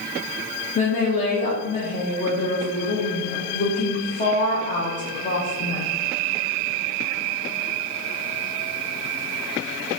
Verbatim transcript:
Then they lay up in the hay where there was a little window, looking far out across the meadow.